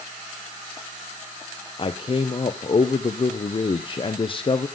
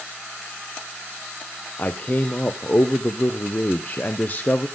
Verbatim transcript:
I came up over the little ridge and discovered